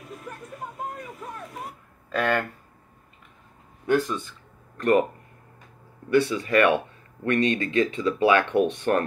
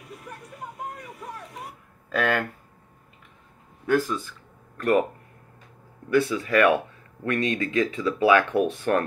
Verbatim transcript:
And this is, look, this is hell. We need to get to the black hole sun.